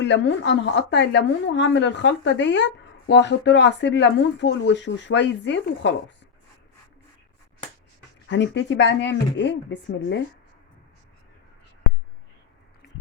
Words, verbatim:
الليمون انا هقطع الليمون وهعمل الخلطه ديت وهحط له عصير ليمون فوق الوش وشويه زيت وخلاص. هنبتدي بقى نعمل ايه. بسم الله.